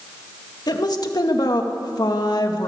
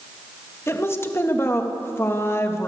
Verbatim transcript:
It must have been about five